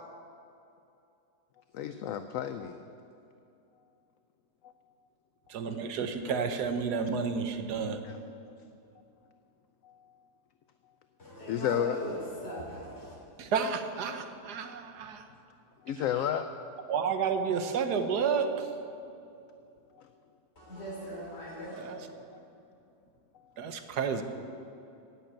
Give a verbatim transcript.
They trying to play me. Tell her make sure she cash out me that money when she done. You said what? You said what? Why I gotta be a sucker, blood? Just a reminder. That's, that's crazy.